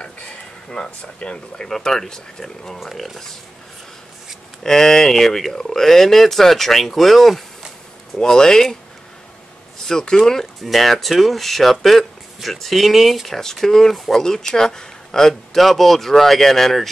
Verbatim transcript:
Not second, like the thirty-second. Oh my goodness. And here we go. And it's a Tranquill, Wale, Silcoon, Natu, Shuppet, Dratini, Cascoon, Walucha, a double Dragon Energy.